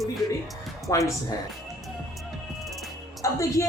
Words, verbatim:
छोटी छोटी पॉइंट्स हैं। अब देखिए